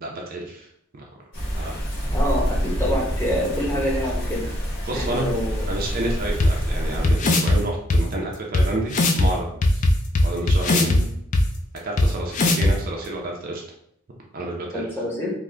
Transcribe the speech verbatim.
لا بتعرف ما اه اكيد طبعا في كل حاجه ليها كده. بص بقى انا اشتري في اكل يعني عندي رحت مكان اكل تايلاندي معرض بعد من شهرين اكلت صراصير جينا صراصير واكلت قشطه. انا مش بتكلم صراصير